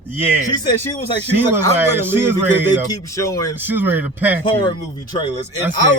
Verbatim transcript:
Yeah. She said she was like, she, she was like, was I'm like, going to leave because they to, keep showing she was ready to pack horror you. movie trailers. And I, I